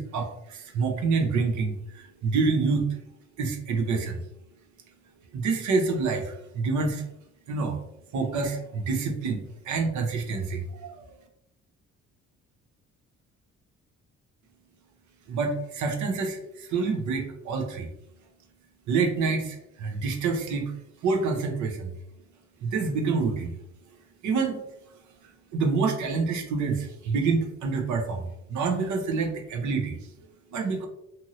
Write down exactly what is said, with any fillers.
of smoking and drinking during youth is education. This phase of life demands, you know, focus, discipline, and consistency. But substances slowly break all three. Late nights, disturbed sleep, poor concentration. This become routine. Even the most talented students begin to underperform, not because they lack the ability, but because